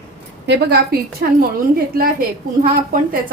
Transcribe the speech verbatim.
हे बघा पीठ छान मळून घेतलं आहे. पुन्हा आपण त्याचा